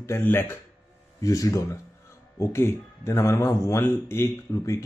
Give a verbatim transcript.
Ten lakh USD dollar. Okay, then हमारे वहाँ one एक रुपए की